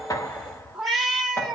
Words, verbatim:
(no speech)